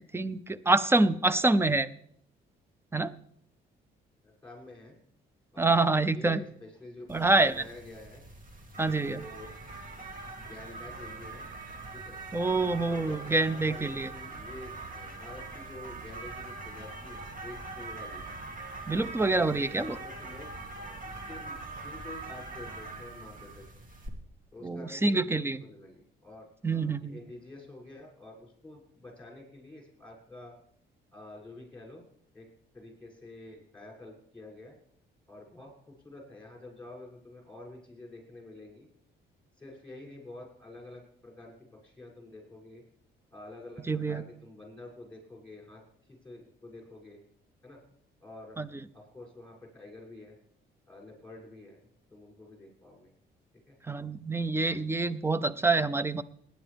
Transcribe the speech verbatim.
Think Assam, Assam में है है ना? असम में है। हाँ हाँ एकदम पढ़ा है मैंने। हाँ जी भैया। ओहो गेंडे के लिए विलुप्त वगैरह हो रही है क्या वो? वो सिंह के लिए। और हम्म हम्म इंडिजियस हो गया, और उसको बचाने के लिए इस पार्क का अ, जो भी कह लो, एक तरीके से कायाकल्प किया गया। और बहुत खूबसूरत है। यहाँ जब जाओगे तो तुम्हें और भी चीजें देखने मिलेंगी। सिर्फ यही नहीं, बहुत अलग अलग प्रकार की पक्षियाँ तुम देखोगे, अलग अलग जी भैया। प्रकार के तुम बंदर को देखोगे, हाथी तो को देखोगे, है ना। और हाँ जी। ऑफ कोर्स वहाँ पे टाइगर भी है, लेपर्ड भी है, तुम उनको भी देख पाओगे। ठीक है। हाँ नहीं ये ये बहुत अच्छा है हमारी